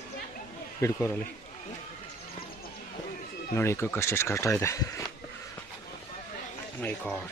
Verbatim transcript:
ಹಿಡ್ಕೋರಲ್ಲಿ ನೋಡಿ ಕಷ್ಟ ಕಷ್ಟ ಇದೆ. ಮೈ ಗಾಡ್.